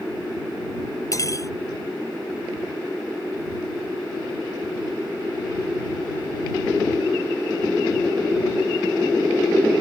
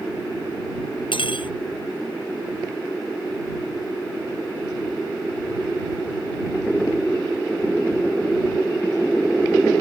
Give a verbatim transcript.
(no speech)